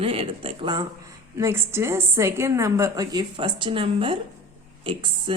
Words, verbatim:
எடுத்துக்கலாம். Next second number. Okay, first number x